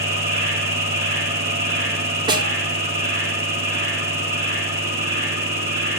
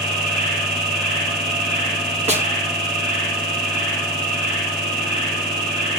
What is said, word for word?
(no speech)